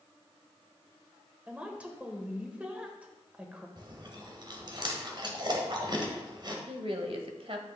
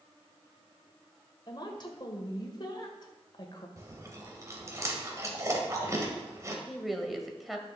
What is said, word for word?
Am I to believe that? I cried. He really is a cat.